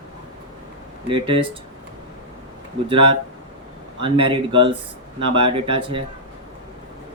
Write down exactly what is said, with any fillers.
Latest Gujarat unmarried ગર્લ્સના biodata છે.